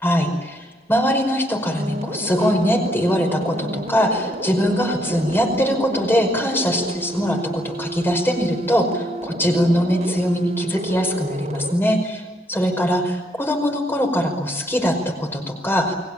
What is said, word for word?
はい。周りの人からね、こうすごいねって言われたこととか、自分が普通にやってることで感謝してもらったことを書き出してみると、こう自分のね、強みに気づきやすくなりますね。それから子供の頃からこう好きだったこととか、